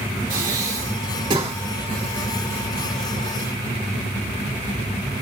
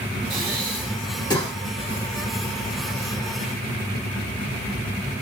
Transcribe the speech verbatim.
(no speech)